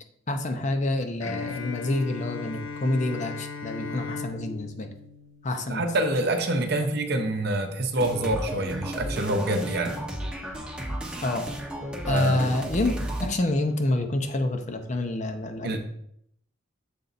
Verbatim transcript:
أحسن حاجة ال- المزيج اللي هو بين الكوميدي والأكشن ده بيكون أحسن مزيج بالنسبة لي، أحسن حتى ميكس. ال- الاكشن اللي كان فيه كان آه، تحس ان هو هزار شويه، مش اكشن اللي هو بجد يعني. اه آه، آه، يمكن أكشن يمكن ما بيكونش حلو غير في الأفلام ال- ال- الأجنبية.